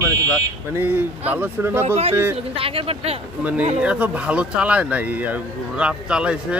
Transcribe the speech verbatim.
মানে মানে ভালো ছিল না বলতে মানে এত ভালো চালায় নাই, রাফ চালাইছে।